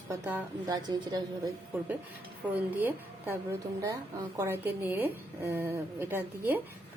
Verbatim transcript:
তেজপাতা দারচিনি যেটা করবে ফোড়ন দিয়ে তারপরে তোমরা কড়াইতে নেড়ে এটা দিয়ে